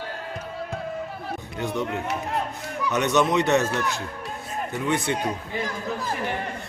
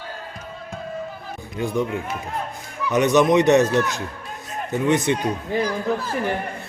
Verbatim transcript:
Jest dobry. Ale za Mojda jest lepszy. Ten łysy tu. Nie, on do wsiny.